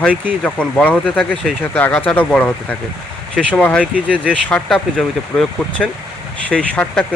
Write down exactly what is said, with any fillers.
হয় কি যখন বড় হতে থাকে সেই সাথে আগাছাটাও বড় হতে থাকে। সে সময় হয় কি যে যে সারটা আপনি জমিতে প্রয়োগ করছেন সেই সারটা